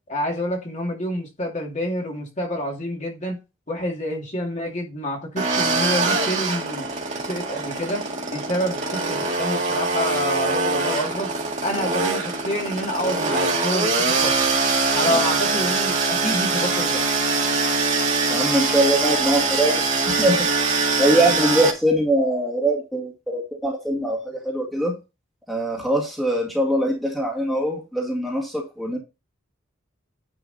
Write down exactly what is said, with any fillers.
عايز اقول لك ان هم ليهم مستقبل باهر ومستقبل عظيم جدا. واحد زي هشام ماجد ما اعتقدش ان هو ليه فيلم سقط قبل كده بسبب قصه الفيلم. بصراحه راجل الله اكبر. انا جربت شخصيا ان انا اقعد مع الفيلم على اعتقد ان أنا اكيد مش هبطل ده. يا عم ان شاء الله نقعد معاهم قريب. اي يعني نروح سينما قريب، نتفرج على فيلم او حاجه حلوه كده. آه خلاص، آه، ان شاء الله العيد داخل علينا اهو، لازم ننسق ون